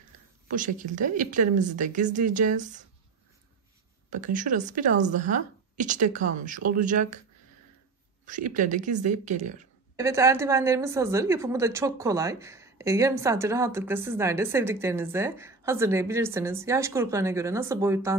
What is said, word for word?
Bu şekilde iplerimizi de gizleyeceğiz. Bakın şurası biraz daha içte kalmış olacak. Şu ipleri de gizleyip geliyorum. Evet, eldivenlerimiz hazır. Yapımı da çok kolay. Yarım saatte rahatlıkla sizler de sevdiklerinize hazırlayabilirsiniz. Yaş gruplarına göre nasıl boyuttan